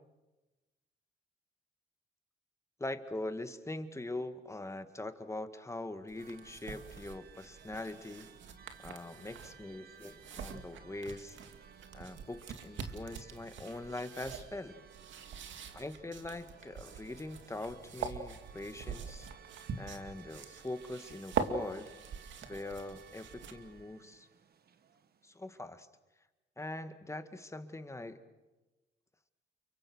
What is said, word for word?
Like uh, listening to you uh, talk about how reading shaped your personality uh, makes me reflect on the ways uh, books influenced my own life as well. I feel like uh, reading taught me patience and uh, focus in a world where everything moves so fast. And that is something I